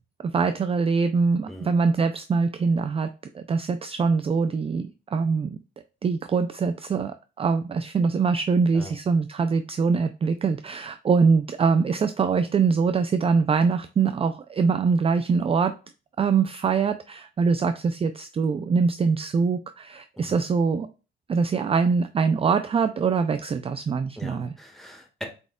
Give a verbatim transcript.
weitere Leben, Mhm. wenn man selbst mal Kinder hat. Das ist jetzt schon so die ähm, die Grundsätze. Ähm, ich finde das immer schön, wie Ja. sich so 'ne Tradition entwickelt. Und, ähm, ist das bei euch denn so, dass ihr dann Weihnachten auch immer am gleichen Ort, ähm, feiert? Weil du sagtest jetzt, du nimmst den Zug. Ist Mhm. das so, dass ihr einen einen Ort habt oder wechselt das Ja. manchmal? Äh